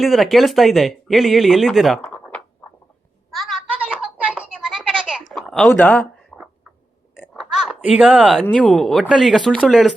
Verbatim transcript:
ಎಲ್ಲಿದ್ದೀರಾ? ಕೇಳಿಸ್ತಾ ಇದೆ, ಹೇಳಿ ಹೇಳಿ, ಎಲ್ಲಿದ್ದೀರಾ? ಹೌದಾ? ಈಗ ನೀವು ಒಟ್ಟಿನಲ್ಲಿ ಈಗ ಸುಳ್ಳು ಸುಳ್ಳು ಹೇಳಿಸ್ತಾ